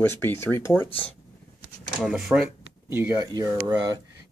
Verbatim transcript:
U S B three ports. On the front, you got your uh,